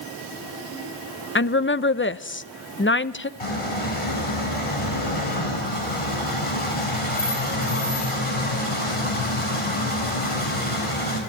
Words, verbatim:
And remember this, nine ten...